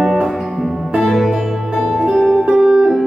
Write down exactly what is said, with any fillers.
(no speech)